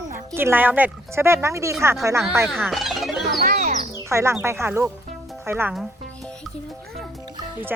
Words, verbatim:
กินอะไรออมเล็ตเชอร์เบตนั่งดีๆค่ะถอยหลังไปค่ะถอยหลังไปค่ะลูกถอยหลังดีใจ